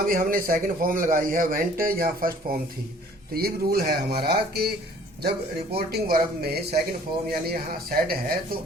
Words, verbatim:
अभी हमने second form लगाई है वेंट या फर्स्ट फॉर्म थी, तो ये भी रूल है हमारा कि जब रिपोर्टिंग वर्ब में सेकंड फॉर्म यानी यहाँ सेड है तो